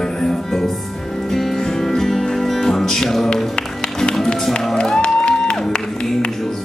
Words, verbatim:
I have both on cello, on guitar, and with an angel's